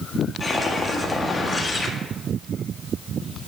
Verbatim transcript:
(no speech)